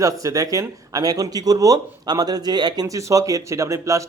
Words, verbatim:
যাচ্ছে। দেখেন আমি এখন কি করব, আমাদের যে এক ইঞ্চি সকেট সেটা আপনি প্লাস